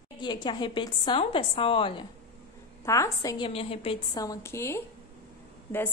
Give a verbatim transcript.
Segui aqui a repetição, pessoal, olha, tá? Segui a minha repetição aqui. Dessa